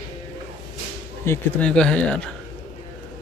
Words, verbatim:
ये कितने का है यार?